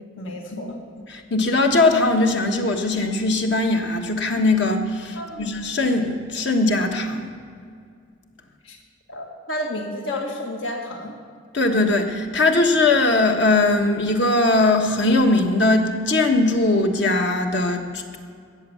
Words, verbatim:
没错。你提到教堂，我就想起我之前去西班牙去看那个，就是圣圣家堂。它的名字叫圣家堂。对对对，他就是呃一个很有名的建筑家的